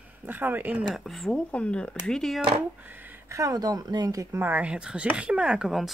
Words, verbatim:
Dan gaan we in de volgende video, gaan we dan denk ik maar het gezichtje maken. Want